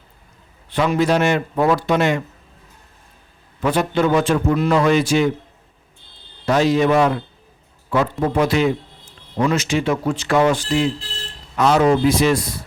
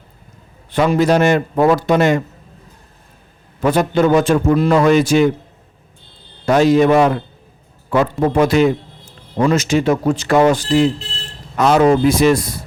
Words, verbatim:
সংবিধানের প্রবর্তনে পঁচাত্তর বছর পূর্ণ হয়েছে, তাই এবার কর্তব্যপথে অনুষ্ঠিত কুচকাওয়াজটি আরও বিশেষ